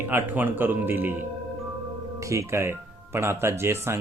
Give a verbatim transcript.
आठवण करून दिली. ठीक आहे, पण आता जे सांग